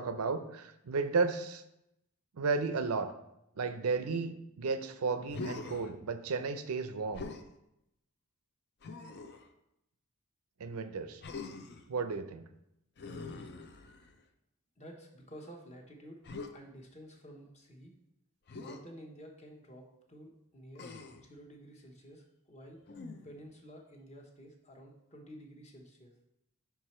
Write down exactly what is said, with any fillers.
about, winters vary a lot. Like Delhi gets foggy and cold, but Chennai stays warm in winters. What do you think? That's because of latitude and distance from sea. Northern India can drop to near zero degrees Celsius, while peninsular India stays around twenty degrees Celsius.